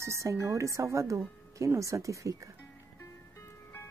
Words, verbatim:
Senhor e Salvador, que nos santifica.